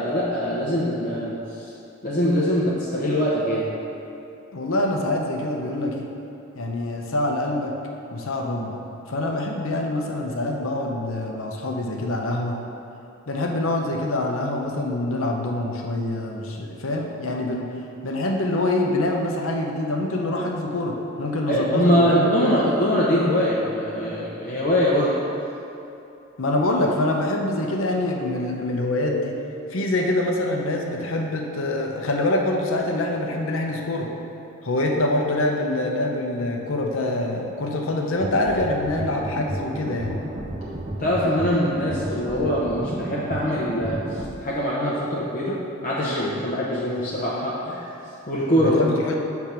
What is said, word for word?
لا لازم لازم لازم تستغل وقتك يعني. والله انا ساعات زي كده بيقول لك ايه، يعني ساعة لقلبك وساعة لربك. فانا بحب يعني مثلا ساعات بقعد مع اصحابي زي كده على القهوة، بنحب نقعد زي كده على القهوة مثلا نلعب دومينو شوية، مش فاهم يعني بن... بنحب اللي هو ايه، بنعمل مثلا حاجة جديدة، ممكن نروح حجز كورة، ممكن نظبطها هما فاهم. الدومنة الدومنة دي هواية، آه، هي هواية برضه. ما انا بقول لك، فانا بحب زي كده يعني من, من الهوايات دي. في زي كده مثلا ناس بتحب ت... خلي بالك برضو ساعات اللي احنا بنحب نحجز كورة، هوايتنا برضو لعب ال... لعب الكورة بتاع كرة القدم، زي ما انت عارف يعني بنلعب حجز وكده يعني. تعرف ان انا من الناس اللي هو مش بحب اعمل آه، حاجة معينة لفترة كبيرة، ما عدا الجيم. انا بحب الجيم بصراحة والكورة بتحب برضه. تروح